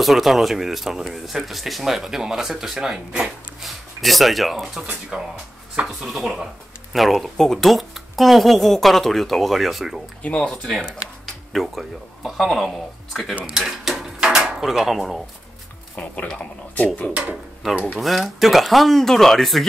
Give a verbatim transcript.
それ楽しみです、楽しみです。セットしてしまえば、でもまだセットしてないんで、実際じゃあちょっと時間はセットするところから。なるほど。僕どこの方向から取り寄ったら分かりやすいの？今はそっちでやないかな。了解や。まあ、刃物はもうつけてるんで、これが刃物、このこれが刃物チップ。ほうほうほう。なるほどね。っていうかハンドルありすぎ